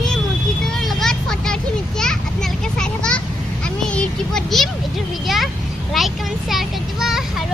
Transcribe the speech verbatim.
মূৰ্তিটোৰ লগত ফটো উঠিম এতিয়া আপোনালোকে চাই থাকক আমি ইউটিউবত দিম এইটো ভিডিঅ' লাইক কমেন্ট শ্বেয়াৰ কৰি দিব।